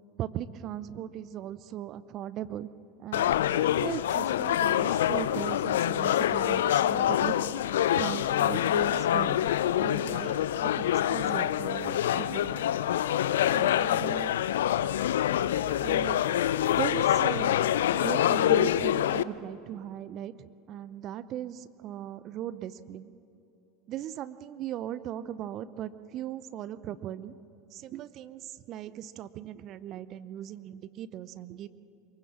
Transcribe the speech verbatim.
public transport is also affordable. And I would like to highlight, and that is uh, road discipline. This is something we all talk about, but few follow properly. Simple things like stopping at red light and using indicators and give